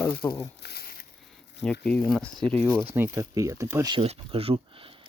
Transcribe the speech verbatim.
показував, який у нас серйозний такий. А тепер ще ось покажу